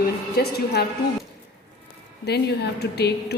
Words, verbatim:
just you have to then you have to take two